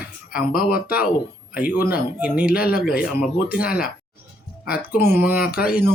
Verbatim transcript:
ang bawat tao ay unang inilalagay ang mabuting alak. At kung mga kainom